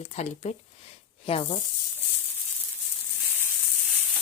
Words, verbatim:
थालीपीठ ह्यावर